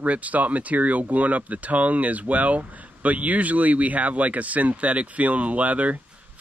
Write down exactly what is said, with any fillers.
ripstop material going up the tongue as well. But usually we have like a synthetic film leather